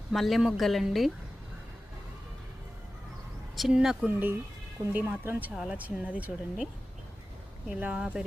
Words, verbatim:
మల్లె మొగ్గలండి. చిన్న కుండి కుండి మాత్రం చాలా చిన్నది చూడండి. ఇలా